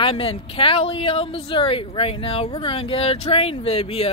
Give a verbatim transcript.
I'm in Callio, Missouri right now. We're gonna get a train video.